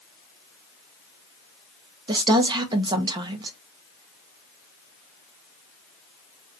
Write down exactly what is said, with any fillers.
This does happen sometimes.